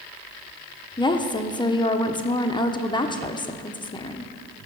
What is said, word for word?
Yes, and so you are once more an eligible bachelor, said Princess Mary.